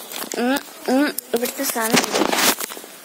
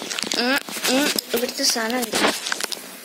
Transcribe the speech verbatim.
ഇവിടുത്തെ സാധനം